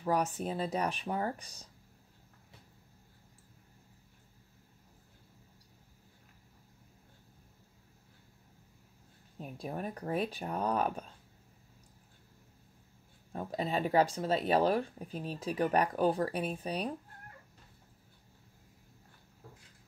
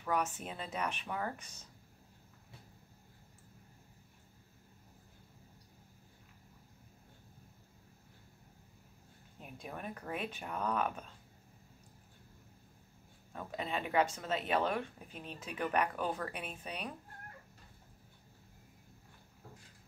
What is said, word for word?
raw sienna dash marks. You're doing a great job. Oh, and I had to grab some of that yellow if you need to go back over anything.